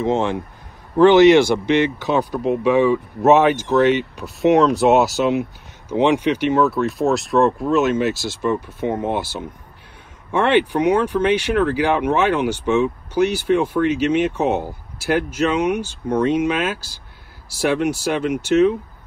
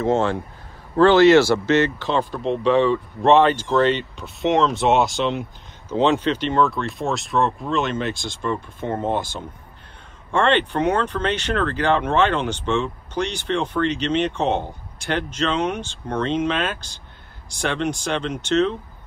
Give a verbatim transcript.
one. Really is a big, comfortable boat. Rides great, performs awesome. The one fifty Mercury four-stroke really makes this boat perform awesome. All right, for more information or to get out and ride on this boat, please feel free to give me a call. Ted Jones, Marine Max, seven seven two,